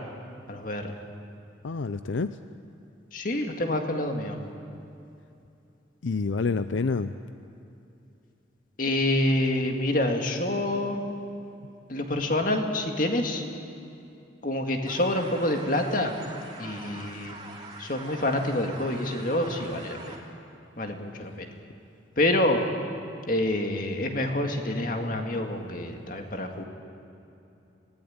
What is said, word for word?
A los verdes. Ah, ¿los tenés? Sí, los tengo acá al lado mío. ¿Y vale la pena? Eh, mira, yo, en lo personal, si tenés como que te sobra un poco de plata y sos muy fanático del juego y qué sé yo, sí vale la pena. Vale mucho la pena. Pero eh, es mejor si tenés a un amigo con que también para jugar.